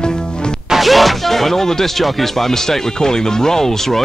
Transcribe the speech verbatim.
When all the disc jockeys by mistake were calling them Rolls Royce,